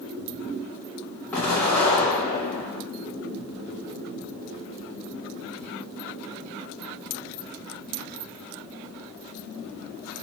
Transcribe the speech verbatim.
(no speech)